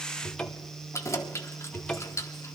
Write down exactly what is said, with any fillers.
(no speech)